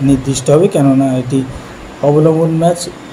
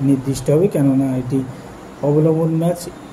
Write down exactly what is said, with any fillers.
নির্দিষ্ট হবে, কেননা এটি অবলম্বন ম্যাচ